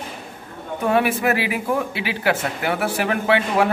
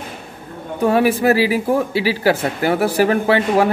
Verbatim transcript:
तो हम इसमें रीडिंग को एडिट कर सकते हैं, मतलब सेवन पॉइंट वन